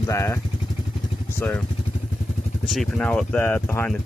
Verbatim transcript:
there. So the sheep are now up there behind the